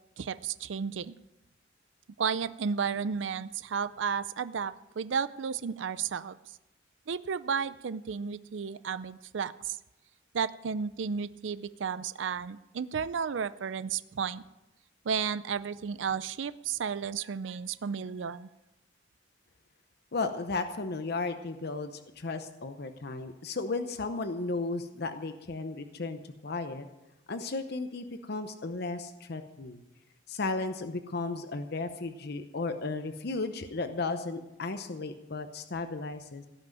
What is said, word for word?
keeps changing. Quiet environments help us adapt without losing ourselves. They provide continuity amid flux. That continuity becomes an internal reference point. When everything else shifts, silence remains familiar. Well, that familiarity builds trust over time. So when someone knows that they can return to quiet, uncertainty becomes less threatening. Silence becomes a refuge or a refuge that doesn't isolate but stabilizes.